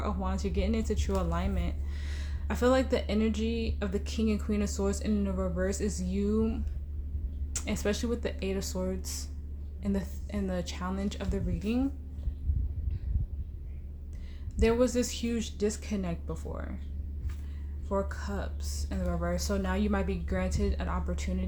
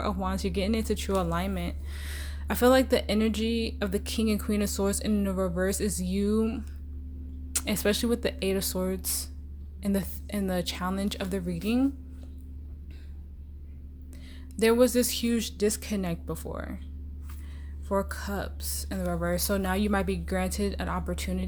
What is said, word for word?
of Wands, you're getting into true alignment. I feel like the energy of the King and Queen of Swords in the reverse is you, especially with the Eight of Swords in the in the challenge of the reading. There was this huge disconnect before. Four Cups in the reverse. So now you might be granted an opportunity